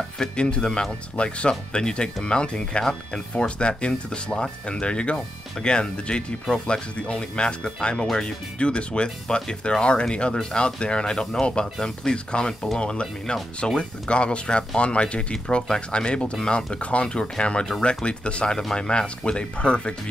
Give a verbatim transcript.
fit into the mount like so. Then you take the mounting cap and force that into the slot, and there you go. Again, the J T ProFlex is the only mask that I'm aware you can do this with, but if there are any others out there and I don't know about them, please comment below and let me know. So with the goggle strap on my J T ProFlex, I'm able to mount the contour camera directly to the side of my mask with a perfect view.